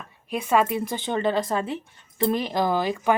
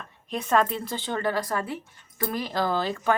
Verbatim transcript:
हे सात inch shoulder असं आधी तुम्ही एक पॉईंट